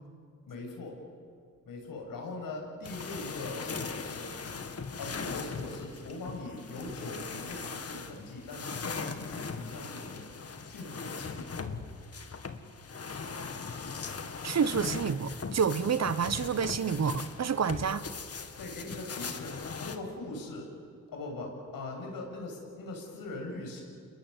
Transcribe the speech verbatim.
没错，没错。然后呢，定制这个啊，这个是厨房里有酒溶剂，但是迅速清理过，酒瓶被打翻，迅速被清理过，那是管家。再给你个提示，那个护士，哦不不啊、呃，那个那个那个私人律师。